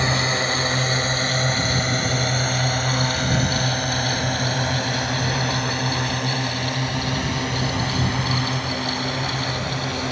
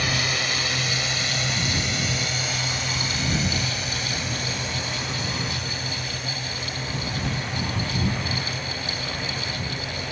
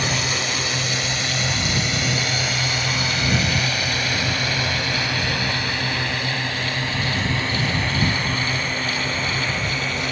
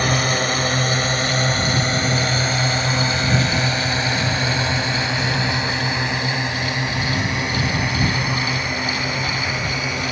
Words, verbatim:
(no speech)